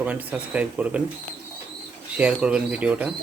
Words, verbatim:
Comment subscribe করবেন, share করবেন ভিডিওটা।